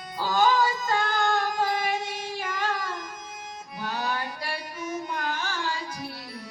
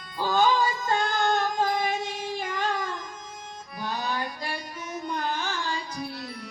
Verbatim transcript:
ओ सावरिया भाट तू माझी